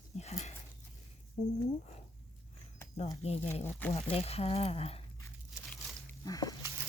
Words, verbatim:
นี่ค่ะอู้ดอกใหญ่ๆอวบๆเลยค่ะ